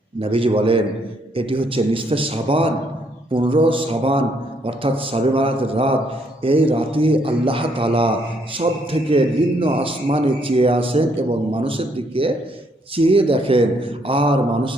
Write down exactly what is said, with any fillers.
নবীজি বলেন এটি হচ্ছে নিস্তে সাবান, পনেরো সাবান অর্থাৎ শাবে বারাতের রাত। এই রাতে আল্লাহ তাআলা সব থেকে নিম্ন আসমানে চেয়ে আসেন এবং মানুষের দিকে চেয়ে দেখেন আর মানুষ